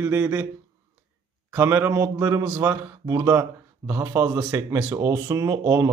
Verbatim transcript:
şekildeydi. Kamera modlarımız var. Burada daha fazla sekmesi olsun mu olmasın